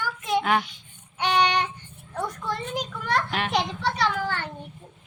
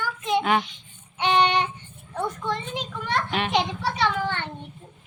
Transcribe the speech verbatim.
സ്കൂളിൽ നിൽക്കുമ്പോ ചെരുപ്പൊക്കെ അമ്മ വാങ്ങിയിട്ട്